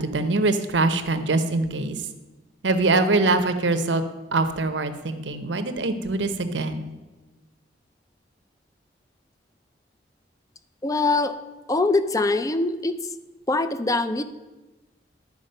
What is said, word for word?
to the nearest trash can just in case. Have you ever laughed at yourself afterward thinking, why did I do this again? Well, all the time, it's part of the amusement.